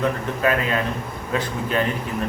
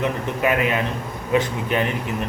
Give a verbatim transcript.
കണ്ടിട്ട് കരയാനും വിഷമിക്കാനിരിക്കുന്നുണ്ട്.